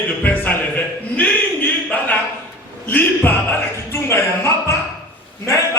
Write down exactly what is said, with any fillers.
Le père s'enlevait. Mingi bala lipa bala kitunga ya mapa mais